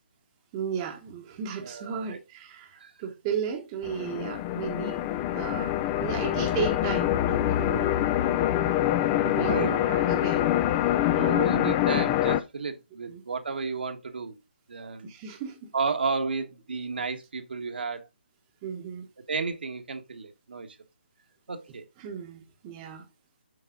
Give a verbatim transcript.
Yeah, that's what. To fill it, we yeah, we need. Uh, yeah, it will take time. Yeah. Okay. Mm, it will take time. Just fill it with whatever you want to do. Then, or, or with the nice people you had. Mm-hmm. With anything you can fill it. No issues. Okay. Hmm. Yeah.